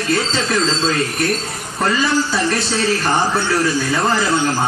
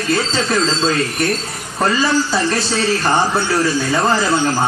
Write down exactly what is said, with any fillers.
ഗേറ്റൊക്കെ ഇടുമ്പോഴേക്ക് കൊല്ലം തങ്കശ്ശേരി ഹാർബറിന്റെ ഒരു നിലവാരം അങ്ങ്